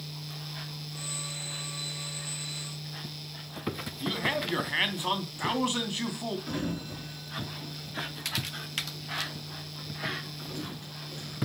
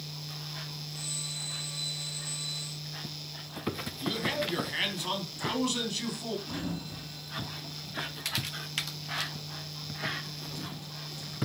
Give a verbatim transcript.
You have your hands on thousands, you fool.